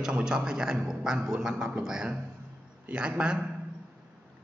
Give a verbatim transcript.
trong một chóp hay giá anh một ban vốn bán đọc là phải giá bán